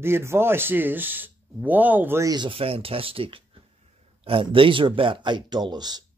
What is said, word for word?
The advice is, while these are fantastic, uh, these are about eight dollars.